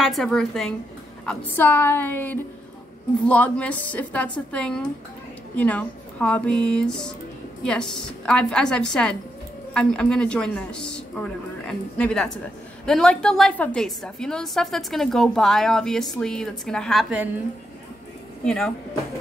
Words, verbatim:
that's ever a thing. Outside, Vlogmas, if that's a thing, you know, hobbies. Yes, I've, as I've said, I'm, I'm gonna join this, or whatever, and maybe that's it. Then, like, the life update stuff, you know, the stuff that's gonna go by, obviously, that's gonna happen, you know.